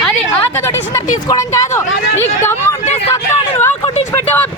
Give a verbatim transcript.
అది ఆకతో తీసుకోవడం కాదు. నీకు దమ్ము ఉంటే సత్తా కొట్టించి పెట్టావా